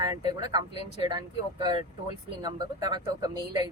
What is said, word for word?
అంటే కూడా కంప్లైంట్ చేయడానికి ఒక టోల్ ఫ్రీ నంబర్, తర్వాత ఒక మెయిల్ ఐడి